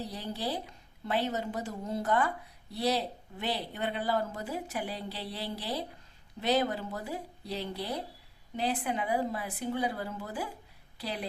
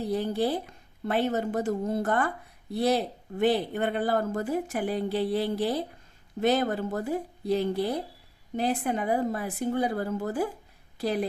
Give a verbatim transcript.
ஏங்கே, my வரும்போது ஊங்கா, ஏ வே இவர்கள்லாம் வரும்போது சலேங்கே ஏங்கே, வே வரும்போது ஏங்கே, நேசன் அதாவது சிங்குலர் வரும்போது கேலே.